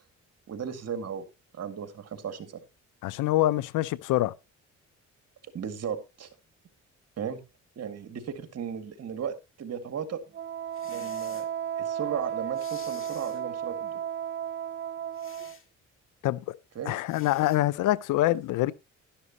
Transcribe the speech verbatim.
وده لسه زي ما هو عنده مثلا خمسة وعشرين سنة. عشان هو مش ماشي بسرعة. بالظبط. فاهم؟ يعني دي فكرة إن إن الوقت بيتباطأ لما السرعة لما أنت توصل لسرعة قريبة من سرعة الضوء. طب فاهم؟ انا انا هسألك سؤال غريب